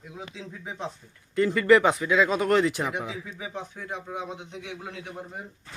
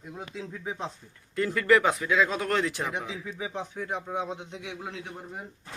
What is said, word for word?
এগুলো তিন feet by পাঁচ ফিট তিন ফিট বাই পাঁচ ফিট এটা কত করে দিচ্ছেন আপনারা? তিন ফিট বাই পাঁচ ফিট আপনারা আমাদের থেকে এগুলো নিতে পারবেন